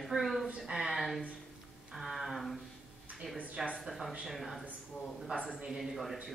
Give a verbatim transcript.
improved, and um, it was just the function of the school. The buses needed to go to two